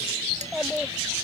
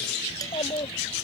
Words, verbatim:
Aduh.